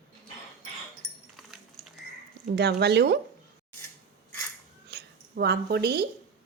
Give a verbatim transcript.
గవ్వలు, వాంపొడి,